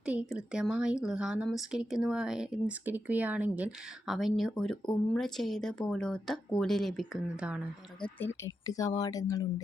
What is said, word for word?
വ്യക്തി കൃത്യമായി ളുഹ നമസ്കരിക്കുന്നു നമസ്കരിക്കുകയാണെങ്കിൽ അവന് ഒരു ഉംറ ചെയ്ത പോലത്തെ കൂലി ലഭിക്കുന്നതാണ്. സ്വർഗത്തിൽ എട്ട് കവാടങ്ങളുണ്ട്.